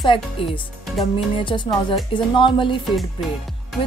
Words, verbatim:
Fact is, the miniature schnauzer is a normally fed breed with